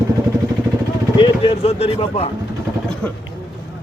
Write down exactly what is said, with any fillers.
એ તેરસો તરી બાપા